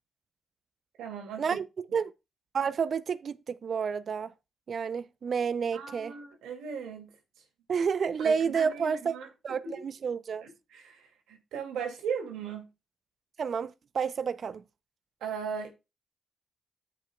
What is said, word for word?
Tamam, okey. Neredeyse alfabetik gittik bu arada. Yani M, N, K. Aa, evet. L'yi de Farkında değilim yaparsak ha. dörtlemiş olacağız. Tamam, başlayalım mı? Tamam. Başla bakalım. Ee,